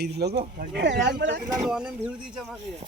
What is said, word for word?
logo একবার অনেক view দিয়েছে আমাকে